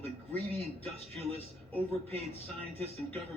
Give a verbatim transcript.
The greedy industrialists, overpaid scientists, and government